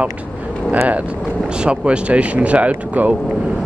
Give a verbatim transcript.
out at subway stations out to go